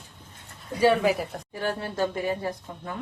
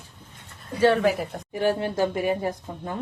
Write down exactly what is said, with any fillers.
జోల్ బయట ఈరోజు మేము దమ్ బిర్యానీ చేసుకుంటున్నాం.